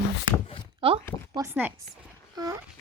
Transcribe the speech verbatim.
Oh, what's next?